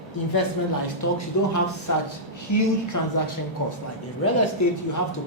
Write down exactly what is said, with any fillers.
investment like stocks, you don't have such huge transaction costs. Like in real estate, you have to